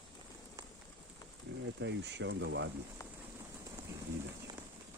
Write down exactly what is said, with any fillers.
No, to już się ładnie widać.